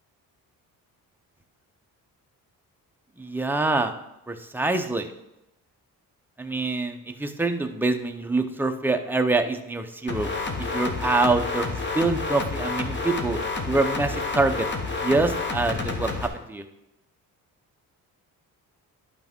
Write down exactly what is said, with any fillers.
Yeah, precisely. I mean, if you start in the basement, your luxury area is near zero. If you're out, you're stealing coffee and meeting people, you're a massive target, just as just what happened to you.